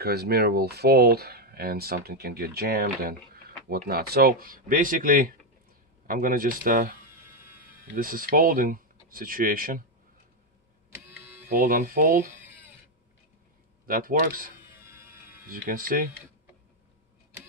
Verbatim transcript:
because mirror will fold and something can get jammed and whatnot. So basically I'm gonna just uh, this is folding situation, fold unfold, that works as you can see.